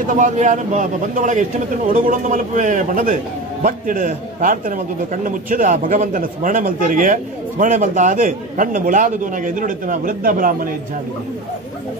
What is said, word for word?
ಬಂದೊಳಗೆ ಎಷ್ಟು ಮಿತ್ರ ಒಡಗೂಡೊಂದು ಮಲಪೆ ಬಣ್ಣದು ಭಕ್ತಿಡು ಪ್ರಾರ್ಥನೆ ಮಲ್ತದ್ದು ಕಣ್ಣು ಮುಚ್ಚದ ಆ ಭಗವಂತನ ಸ್ಮರಣೆ ಮಲ್ತರಿಗೆ ಸ್ಮರಣೆ ಮಲ್ತಾದು ಕಣ್ಣು ಮುಳಾದುದು ನನಗೆ ಎದುರುಡುತ್ತಿನ ವೃದ್ಧ ಬ್ರಾಹ್ಮಣ ಹೆಜ್ಜಾಗಿದೆ.